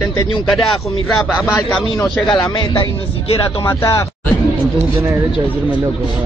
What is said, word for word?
Entendí un carajo, mi rap va al camino, llega a la meta y ni siquiera toma atajo. Entonces tenés derecho a decirme loco.